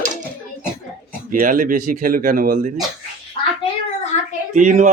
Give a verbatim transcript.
পিয়ালি বেশি খেলো কেন বল দিনি? তিন